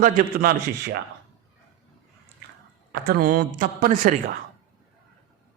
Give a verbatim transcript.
గా చెప్తున్నాను శిష్య, అతను తప్పనిసరిగా